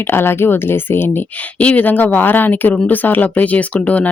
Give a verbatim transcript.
అలాగే వదిలేసేయండి. ఈ విధంగా వారానికి రెండు సార్లు అప్లై చేసుకుంటూ